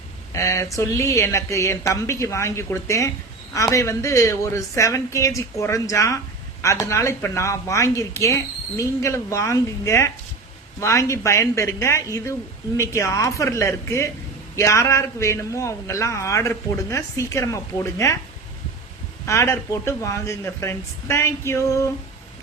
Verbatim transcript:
சொல்லி எனக்கு என் தம்பிக்கு வாங்கி கொடுத்தேன். அவன் வந்து ஒரு செவன் கேஜி குறைஞ்சான். அதனால இப்ப நான் வாங்கியிருக்கேன். நீங்களும் வாங்குங்க, வாங்கி பயன்பெறுங்க. இது இன்னைக்கு ஆஃபர்ல இருக்கு. யாராருக்கு வேணுமோ அவங்க எல்லாம் ஆர்டர் போடுங்க, சீக்கிரமா போடுங்க. ஆர்டர் போட்டு வாங்குங்க ஃப்ரெண்ட்ஸ். தேங்க்யூ.